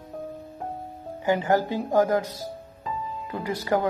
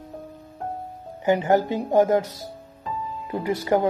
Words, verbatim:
and helping others to discover